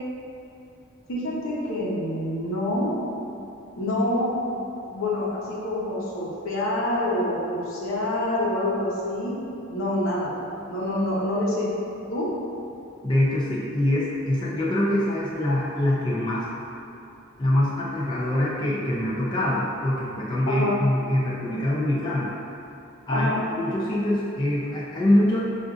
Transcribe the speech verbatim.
Fíjate que no, no, bueno, así como surfear o bucear o algo así, no, nada. No, no, no, no le sé. ¿Tú? De hecho, sí. Y es esa, yo creo que esa es la, la que más, la más aterradora que, que me ha tocado, porque fue también Ajá, en, en República Dominicana. Hay ajá. muchos sitios, eh, hay, hay muchos